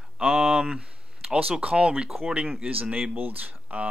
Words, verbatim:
Um, also, call recording is enabled. Uh,